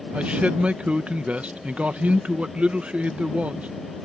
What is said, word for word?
I shed my coat and vest, and got into what little shade there was.